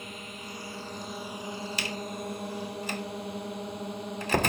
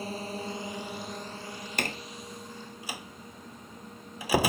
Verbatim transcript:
(no speech)